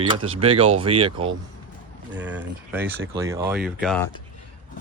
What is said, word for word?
You got this big old vehicle, and basically all you've got